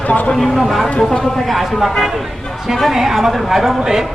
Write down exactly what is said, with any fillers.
সর্বনিম্ন মান পঁচাত্তর থেকে আশি লাখ থাকে। সেখানে আমাদের ভাইবা মোটে